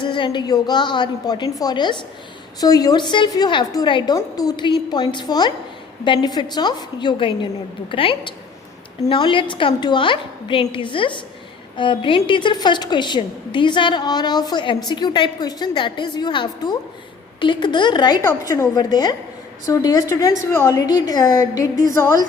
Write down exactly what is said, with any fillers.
and yoga are important for us. So yourself you have to write down two three points for benefits of yoga in your notebook, right? Now let's come to our brain teasers. Uh, brain teaser first question. These are all of M C Q type question, that is you have to click the right option over there. So dear students, we already uh, did these all